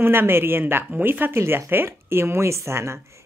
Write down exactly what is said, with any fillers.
Una merienda muy fácil de hacer y muy sana.